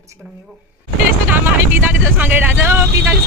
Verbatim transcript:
Chicken आउने हो। यस्तो घाममा हामी पिज्जा खाजा सँगै राजा पिज्जा